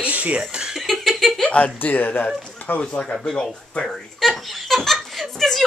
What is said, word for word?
Shit. I did. I posed like a big old fairy. It's because you